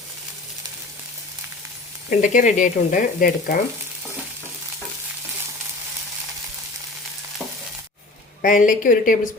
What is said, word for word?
വെണ്ടയ്ക്ക റെഡി ആയിട്ടുണ്ട്. ഇതെടുക്കാം. പാനിലേക്ക് ഒരു ടേബിൾ സ്പൂൺ